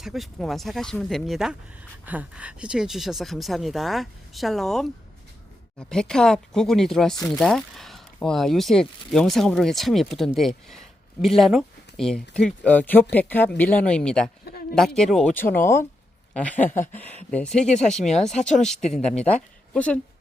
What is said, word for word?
사고 싶은 것만 사가시면 됩니다. 시청해 주셔서 감사합니다. 샬롬. 백합 구근이 들어왔습니다. 와, 요새 영상으로 보는 게 참 예쁘던데 밀라노? 예, 들, 어, 겹 백합 밀라노입니다. 낱개로 오천 원. 네, 세 개 사시면 사천 원씩 드린답니다. 꽃은